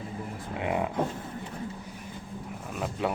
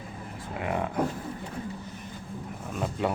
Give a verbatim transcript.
Kaya hanap lang